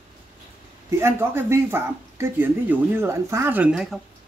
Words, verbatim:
thì anh có cái vi phạm cái chuyện ví dụ như là anh phá rừng hay không?